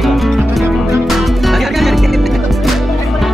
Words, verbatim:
(no speech)